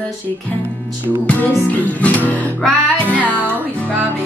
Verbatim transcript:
She can't chew whiskey right now. He's probably